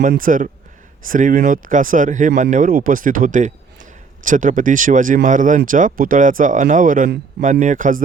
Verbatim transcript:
मनसर, श्री विनोद कासार हे मान्यवर उपस्थित होते. छत्रपती शिवाजी महाराजांच्या पुतळ्याचा अनावरण माननीय खासदार